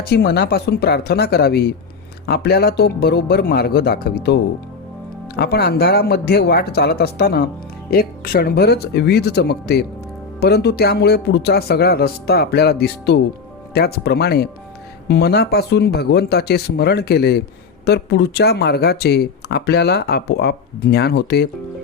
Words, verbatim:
ची मनापासून प्रार्थना करावी, आपल्याला तो बरोबर मार्ग दाखवितो. आपण अंधारामध्ये वाट चालत असताना एक क्षणभरच वीज चमकते, परंतु त्यामुळे पुढचा सगळा रस्ता आपल्याला दिसतो. त्याचप्रमाणे मनापासून भगवंताचे स्मरण केले तर पुढच्या मार्गाचे आपल्याला आपोआप ज्ञान होते.